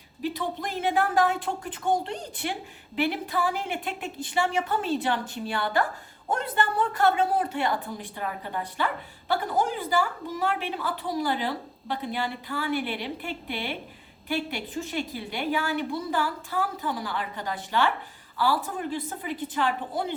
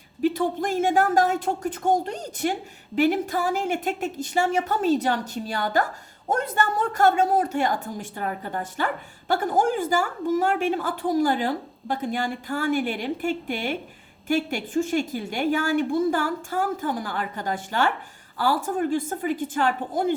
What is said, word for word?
Bir toplu iğneden dahi çok küçük olduğu için benim taneyle tek tek işlem yapamayacağım kimyada. O yüzden mol kavramı ortaya atılmıştır arkadaşlar. Bakın o yüzden bunlar benim atomlarım. Bakın yani tanelerim tek tek tek tek şu şekilde. Yani bundan tam tamına arkadaşlar altı virgül sıfır iki çarpı on